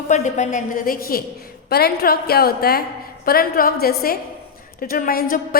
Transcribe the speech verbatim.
ऊपर डिपेंडेंट है। देखिए परंट रॉक क्या होता है, परंट रॉक जैसे डिटरमाइन जो